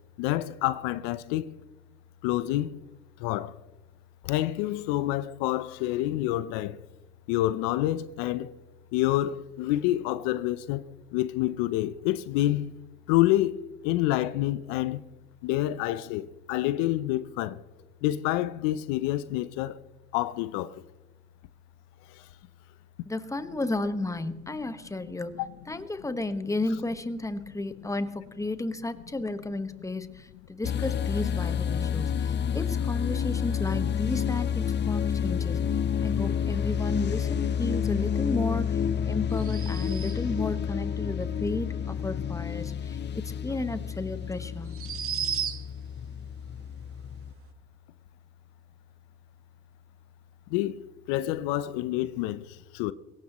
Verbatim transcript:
That's a fantastic closing thought. Thank you so much for sharing your time, your knowledge, and your witty observation with me today. It's been truly enlightening and, dare I say, a little bit fun, despite the serious nature of the topic. The fun was all mine, I assure you. Thank you for the engaging questions and, cre- and for creating such a welcoming space to discuss these vital issues. It's conversations like these that can spark changes. I hope everyone listening feels a little more empowered and a little more connected to the fate of our forests. It's been an absolute pleasure. The pressure was indeed mutual.